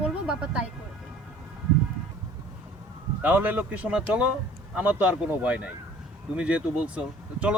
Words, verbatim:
বলবো বাবা তাই করবে। তাহলে লক্ষ্মী সোনা চলো, আমার তো আর কোনো ভয় নাই, তুমি যেহেতু বলছো চলো।